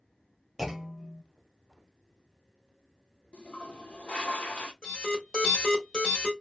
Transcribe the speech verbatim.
(no speech)